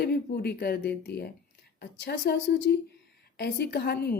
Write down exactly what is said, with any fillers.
भी पूरी कर देती है। अच्छा सासू जी, ऐसी कहानी